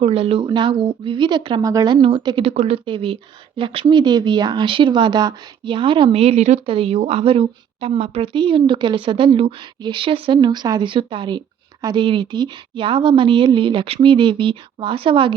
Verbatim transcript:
ಕೊಳ್ಳಲು ನಾವು ವಿವಿಧ ಕ್ರಮಗಳನ್ನು ತೆಗೆದುಕೊಳ್ಳುತ್ತೇವೆ. ಲಕ್ಷ್ಮೀದೇವಿಯ ಆಶೀರ್ವಾದ ಯಾರ ಮೇಲಿರುತ್ತದೆಯೋ ಅವರು ತಮ್ಮ ಪ್ರತಿಯೊಂದು ಕೆಲಸದಲ್ಲೂ ಯಶಸ್ಸನ್ನು ಸಾಧಿಸುತ್ತಾರೆ. ಅದೇ ರೀತಿ ಯಾವ ಮನೆಯಲ್ಲಿ ಲಕ್ಷ್ಮೀದೇವಿ ವಾಸವಾಗಿ